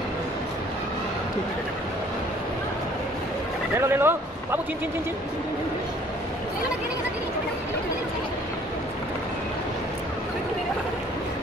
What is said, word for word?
ले लो ले लो बाबू, चिन चिन चिन चिन